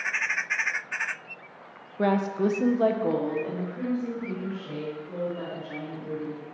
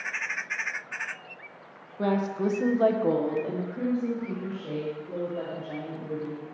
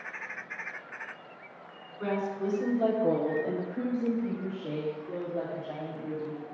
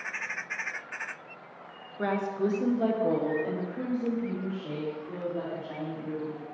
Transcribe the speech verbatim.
Grass glistened like gold, and the crimson paper shade glowed like a giant ruby.